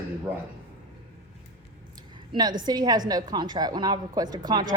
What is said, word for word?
in writing. No, the city has no contract. When I requested contract.